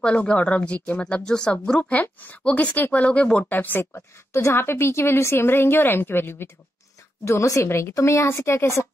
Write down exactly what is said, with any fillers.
Equal हो गया order of जी के, मतलब जो सब ग्रुप है वो किसके इक्वल हो गए, बोथ टाइप से इक्वल। तो जहां पे पी की वैल्यू सेम रहेंगी और एम की वैल्यू भी दोनों सेम रहेंगी, तो मैं यहाँ से क्या कह सकती